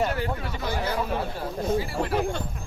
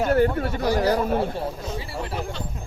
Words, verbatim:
எடுத்து வச்சுட்டு